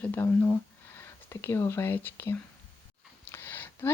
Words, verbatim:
Вже давно. Ось такі овечки.